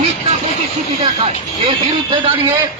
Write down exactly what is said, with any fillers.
মিথ্যা প্রতিশ্রুতি দেখায়। এর বিরুদ্ধে দাঁড়িয়ে